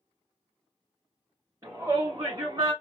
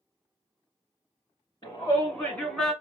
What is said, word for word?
All the humanity.